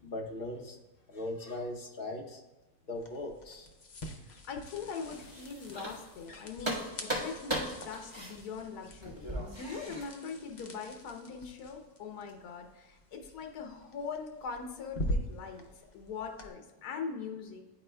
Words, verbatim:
butlers, Rolls-Royce rides, the works. I think I would feel lost there. I mean, the trip moves fast beyond luxury. Do you remember the Dubai fountain show? Oh my god. It's like a whole concert with lights, waters, and music.